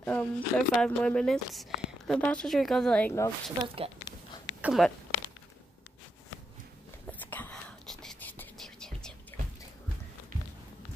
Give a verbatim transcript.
Um, for five more minutes. I'm about to drink all the eggnog, so let's go. Come on.